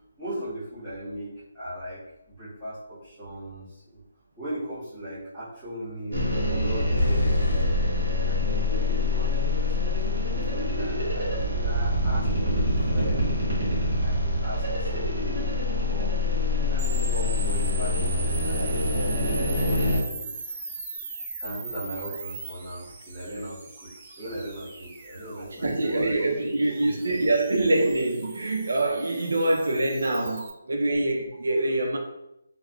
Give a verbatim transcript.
Most of the food I make are like breakfast options. When it comes to like actual meals, lunches, and dinners, most of the time I either ask a friend, I could ask a sibling, or I could opt for a party that I know someone will make. And those are my options for now till I learn how to cook. So when I learn how to cook, I don't like to Okay, okay, okay. You, you still you're still learning. Uh, you, you don't want to learn now. Maybe when you, you when your ma-